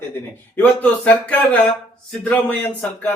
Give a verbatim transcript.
ಇದ್ದೀನಿ. ಇವತ್ತು ಸರ್ಕಾರ ಸಿದ್ದರಾಮಯ್ಯನ ಸರ್ಕಾರ